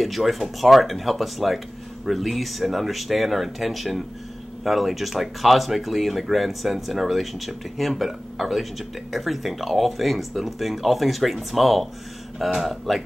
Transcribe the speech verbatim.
a joyful part and help us like release and understand our intention, not only just like cosmically in the grand sense in our relationship to Him, but our relationship to everything, to all things, little things, all things great and small. Uh, like